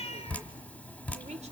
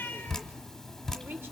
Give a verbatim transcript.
(no speech)